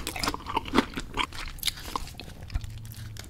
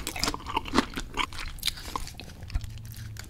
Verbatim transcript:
(no speech)